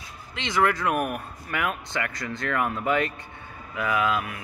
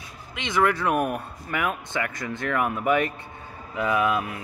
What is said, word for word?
These original mount sections here on the bike, um,